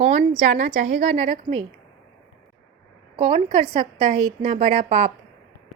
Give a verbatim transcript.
कौन जाना चाहेगा नरक में? कौन कर सकता है इतना बड़ा पाप?